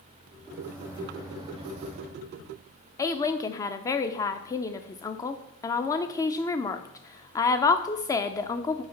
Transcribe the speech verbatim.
Abe Lincoln had a very high opinion of his uncle, and on one occasion remarked, "I have often said that Uncle